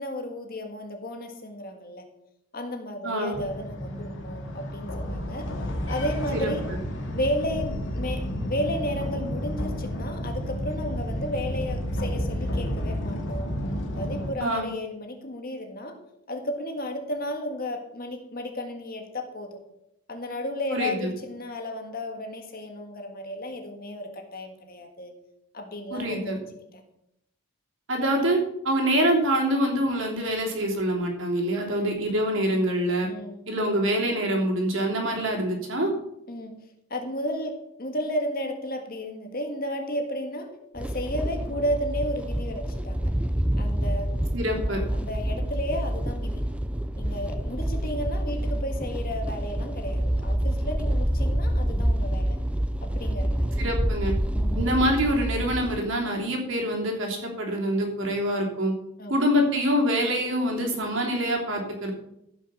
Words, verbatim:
இந்த ஒரு ஊதியமோ, இந்த போனஸ்ங்கிறாங்கல்ல, அந்த மாதிரி ஆ. ஏதாவது நாங்க குடுப்போம் அப்படின்னு சொன்னாங்க. அதே மாதிரி சிறப்பு. வேலை மே வேலை நேரங்கள் முடிஞ்சிருச்சுன்னா, அதுக்கப்புறம் நாங்க வந்து வேலைய செய்ய சொல்லி கேட்கவே மாட்டோம். அதாவது இப்போ ஒரு ஆறு, ஆ. ஏழு மணிக்கு முடியுதுன்னா, அதுக்கப்புறம் நீங்க அடுத்த நாள் உங்க மணி மடிக்கணினி எடுத்தா போதும். அந்த நடுவுல ஏதாவது புரியுது. சின்ன வேலை வந்தா உடனே செய்யணுங்கிற மாரியெல்லாம் எதுவுமே ஒரு கட்டாயம் கிடையாது. அப்படின்லாம் நான் புரியுது. தெரிஞ்சுக்கிட்டேன். அதாவது அவங்க நேரம் தாழ்ந்தும் வந்து உங்கள வந்து வேலை செய்ய சொல்ல மாட்டாங்க இல்லையா? அதாவது இரவு நேரங்கள்ல, ம். இல்ல உங்க வேலை நேரம் முடிஞ்சு அந்த மாரிலாம் இருந்துச்சா? ம். அது முதல் முதல்ல இருந்த இடத்துல அப்படி இருந்தது. இந்த வாட்டி எப்படின்னா, அது செய்யவே கூடாதுன்னே ஒரு விதி வச்சுட்டாங்க. அந்த சிறப்பு. அந்த இடத்திலேயே அதுதான் விதி. நீங்க முடிச்சுட்டீங்கன்னா, வீட்டுக்கு போய் செய்ற வேலையெல்லாம் கிடையாது. ஆஃபீஸ்ல நீங்க முடிச்சீங்கன்னா, அதுதான் உங்க வேலை. அப்படிங்கிற மாரி. சிறப்புங்க. ம். இந்த மாதிரி ஒரு நிறுவனம் இருந்தா நெறைய பேர் வந்து கஷ்டப்படுறது வந்து குறைவா இருக்கும். ஆமா. குடும்பத்தையும், வேலையும் வந்து சமநிலையா பார்த்துக்கிறது